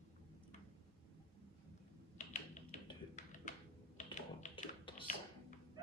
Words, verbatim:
(no speech)